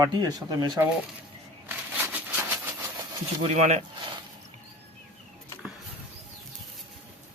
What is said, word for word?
মাটি এর সাথে মেশাবো কিছু পরিমাণে